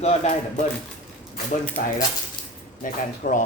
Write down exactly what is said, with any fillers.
ก็ได้ดับเบิลดับเบิลไซส์แล้วในการกรอง